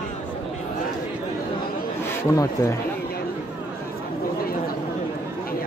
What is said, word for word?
কোন হচ্ছে